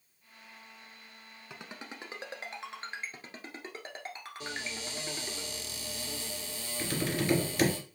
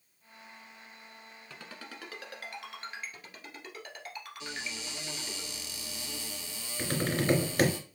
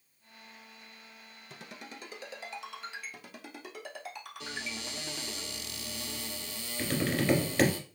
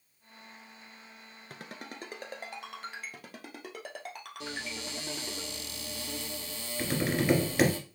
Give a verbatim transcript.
(no speech)